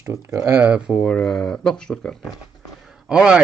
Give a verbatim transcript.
Stuttgart. Uh, for uh, no Stuttgart. Yeah. All right.